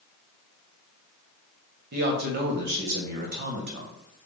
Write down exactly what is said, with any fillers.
He ought to know that she's a mere automaton.